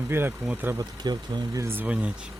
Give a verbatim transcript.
Біля, кому треба такий автомобіль, дзвоніть.